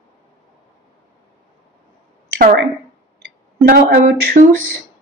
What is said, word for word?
Alright, now I will choose